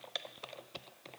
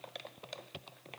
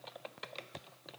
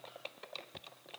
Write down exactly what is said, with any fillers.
(no speech)